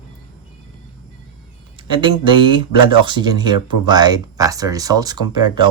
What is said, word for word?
I think the blood oxygen here provide faster results compared to